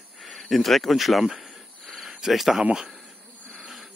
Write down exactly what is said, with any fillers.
in Dreck und Schlamm. Das ist echt der Hammer.